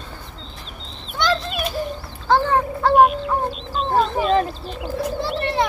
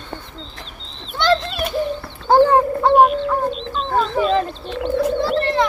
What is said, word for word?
Смотри! Allah, Allah, Allah, Allah.